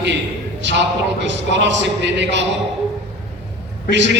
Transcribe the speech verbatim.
छात्रों को स्कॉलरशिप देने का हो, पिछड़ी